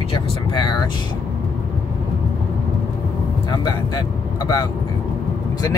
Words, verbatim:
Jefferson Parish. I'm about that about